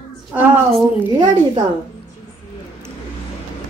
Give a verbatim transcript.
Ah, un ghiarita.